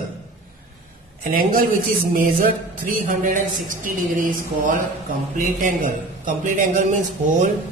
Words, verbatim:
An angle which is measured three hundred sixty degrees is called complete angle. Complete angle means whole